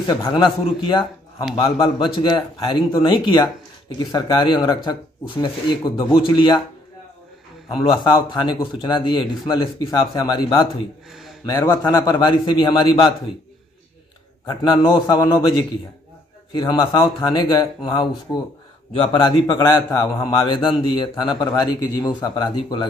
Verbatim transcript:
से भागना शुरू किया। हम बाल बाल बच गए, फायरिंग तो नहीं किया, लेकिन सरकारी अंगरक्षक उसमें से एक को दबोच लिया। हम लोग साहब थाने को सूचना दिए, एडिशनल एसपी साहब से हमारी बात हुई, मैरवा थाना प्रभारी से भी हमारी बात हुई। घटना नौ सवा नौ बजे की है। फिर हम आसाव थाने गए, वहाँ उसको जो अपराधी पकड़ाया था वहाँ हम आवेदन दिए, थाना प्रभारी के जी में उस अपराधी को लगा